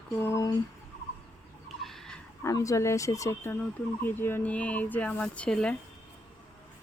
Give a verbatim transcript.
আমি চলে এসেছি একটা নতুন ভিডিও নিয়ে। এই যে আমার ছেলে,